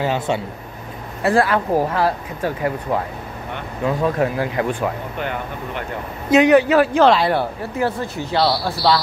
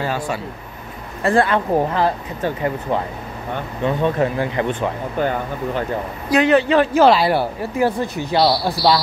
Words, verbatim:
那要算了。但是阿果他这个开不出来啊，有人说可能开不出来。哦，对啊，那不是坏掉了？又又又又来了，又第二次取消了，二十八号。